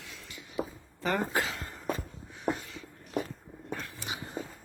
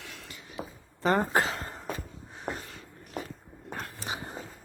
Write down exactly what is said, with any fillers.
Так.